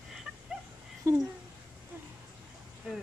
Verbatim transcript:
เออ